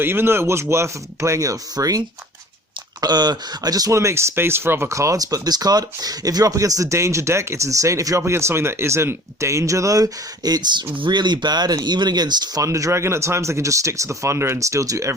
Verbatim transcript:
Even though it was worth playing it free, Uh, I just want to make space for other cards, but this card, if you're up against the danger deck, it's insane. If you're up against something that isn't danger, though, it's really bad, and even against Thunder Dragon at times, they can just stick to the Thunder and still do everything.